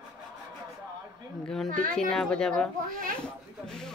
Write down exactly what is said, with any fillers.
घंटी चिना बजाबा।